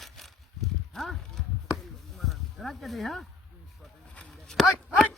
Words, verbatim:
Ha? Lahat ka din, ha? Ay! Ay!